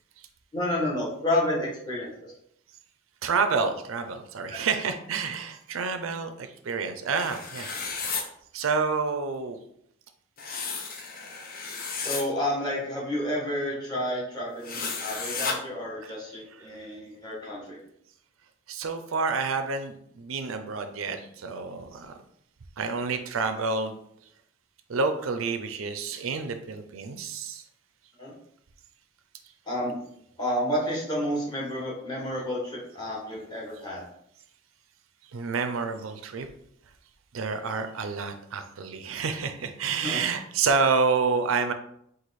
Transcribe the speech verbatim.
No, no, no, no. Travel experiences. Travel, travel. Sorry, travel experience. Ah, yeah. So So, um, like, have you ever tried traveling in other country or just in in your country? so far I haven't been abroad yet. So uh, I only traveled locally, which is in the Philippines. Mhm. Um, uh, what is the most memorable memorable trip um you've ever had? Memorable trip. There are a lot actually. So I'm